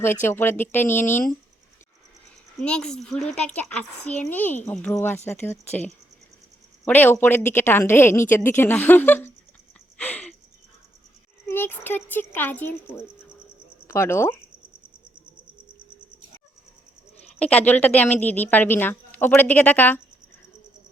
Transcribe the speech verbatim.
হয়েছে উপরের দিকটাই নিয়ে নিন। নেক্সট ভুরুটাকে আঁচিয়ে নিই। ও ভ্রু আঁচাতে হচ্ছে। ওরে উপরের দিকে টান রে, নিচের দিকে না। নেক্সট হচ্ছে কাজল ফুল করো। এই কাজলটা দিয়ে আমি দিয়ে দিই, পারবি না। উপরের দিকে তাকা।